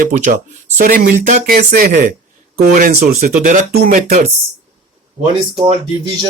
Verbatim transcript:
पूछा सर ये मिलता कैसे है कोहेरेंट सोर्स से, तो there are two methods, one is called division